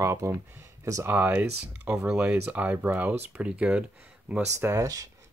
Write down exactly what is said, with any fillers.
problem. His eyes, overlay his eyebrows, pretty good. Mustache,